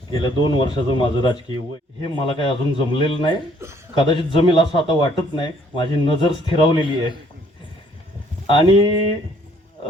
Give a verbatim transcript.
गेल्या दोन वर्षाचं माझं राजकीय वय हे मला काय अजून जमलेलं नाही, कदाचित जमेल असं आता वाटत नाही. माझी नजर स्थिरावलेली आहे आणि